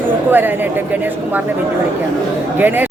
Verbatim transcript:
വരാനായിട്ട് ഗണേഷ് കുമാറിനെ വെല്ലുവിളിക്കുകയാണ്. ഗണേഷ്